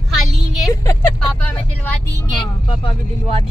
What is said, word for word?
खा लेंगे, पापा हमें दिलवा देंगे। हाँ, पापा भी दिलवा